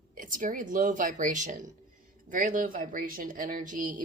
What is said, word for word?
it's very low vibration, very low vibration energy.